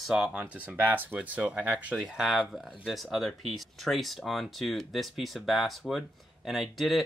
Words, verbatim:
saw onto some basswood. So I actually have this other piece traced onto this piece of basswood, and I did it